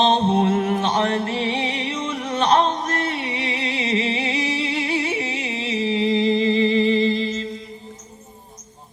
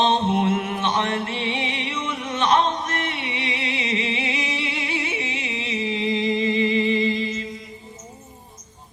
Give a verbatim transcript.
العلي العظيم